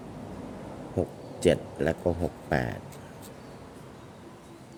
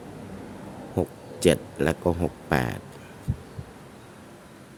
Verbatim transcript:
หกเจ็ดแล้วก็หกแปด